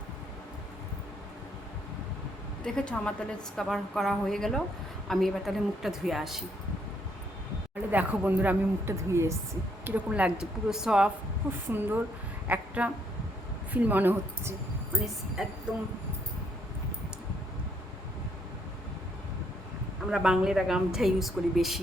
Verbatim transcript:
দেখেছো আমার তাহলে স্ক্রাব করা হয়ে গেল। আমি এবার তাহলে মুখটা ধুয়ে আসি। তাহলে দেখো বন্ধুরা, আমি মুখটা ধুয়ে এসেছি। কীরকম লাগছে? পুরো সফট, খুব সুন্দর একটা ফিল মনে হচ্ছে, মানে একদম আমরা বাঙালিরা গামছা ইউজ করি বেশি।